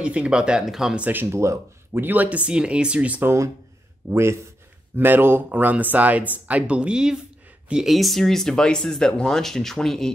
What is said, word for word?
you think about that in the comment section below. Would you like to see an A-series phone with metal around the sides? I believe the A-series devices that launched in twenty eighteen